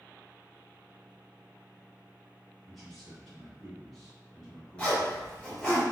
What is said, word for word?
And she said, to my goodness, and to my goodness.